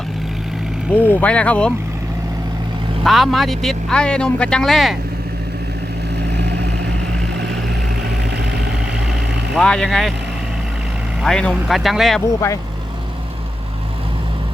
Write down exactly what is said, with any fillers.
บูไปแล้วครับผมตามมาติดติดไอ้หนุ่มกระจังแร่ว่ายังไงไอ้หนุ่มกระจังแร่บูไป